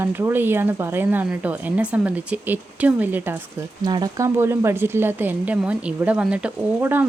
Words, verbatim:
Control ചെയ്യുക എന്ന് പറയുന്നതാണ് കേട്ടോ എന്നെ സംബന്ധിച്ച് ഏറ്റവും വലിയ ടാസ്ക്. നടക്കാൻ പോലും പഠിച്ചിട്ടില്ലാത്ത എൻ്റെ മോൻ ഇവിടെ വന്നിട്ട് ഓടാൻ